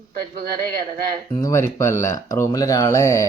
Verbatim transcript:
പരിപ്പുകറി ഇന്ന് പരിപ്പല്ല റൂമിലൊരാളെ